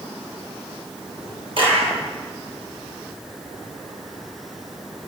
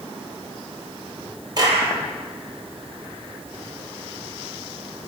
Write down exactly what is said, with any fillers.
(no speech)